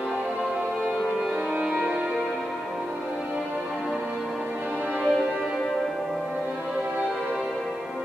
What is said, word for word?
(no speech)